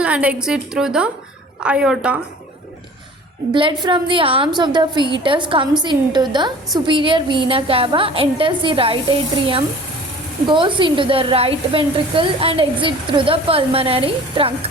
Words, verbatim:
and exit through the aorta. Blood from the arms of the fetus comes into the superior vena cava, enters the right atrium, goes into the right ventricle and exits through the pulmonary trunk.